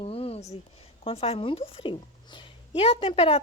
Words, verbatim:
quinze, quando faz muito frio. E a temperatura